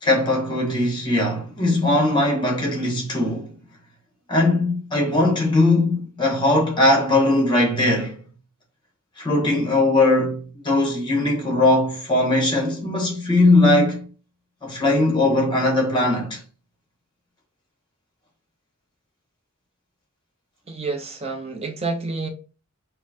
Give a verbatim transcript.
Cappadocia is on my bucket list too, and I want to do a hot air balloon ride there. Floating over those unique rock formations must feel like a flying over another planet. Yes, um, exactly.